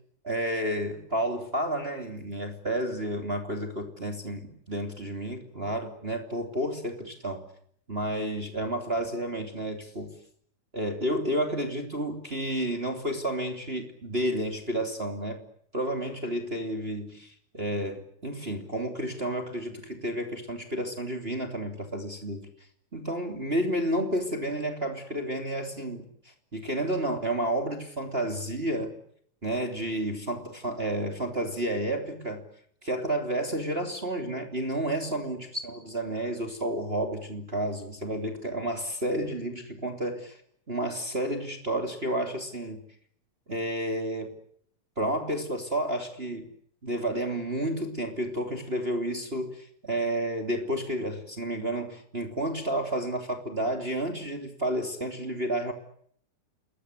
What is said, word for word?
É, Paulo fala, né, em Efésios, e uma coisa que eu tenho assim dentro de mim, claro, né, por, por ser cristão, mas é uma frase realmente, né, tipo, é, eu, eu acredito que não foi somente dele a inspiração, né, provavelmente ele teve, é, enfim, como cristão eu acredito que teve a questão de inspiração divina também para fazer esse livro. Então, mesmo ele não percebendo, ele acaba escrevendo e é assim, e querendo ou não, é uma obra de fantasia, né, de fan- fa- é, fantasia épica que atravessa gerações, né? E não é somente o Senhor dos Anéis ou só o Hobbit, no caso. Você vai ver que é uma série de livros que conta uma série de histórias que eu acho assim, para uma pessoa só, acho que levaria muito tempo. E o Tolkien escreveu isso é, depois que, se não me engano, enquanto estava fazendo a faculdade, e antes de ele falecer, antes de ele virar.